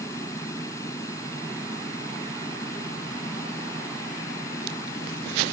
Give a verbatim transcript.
(no speech)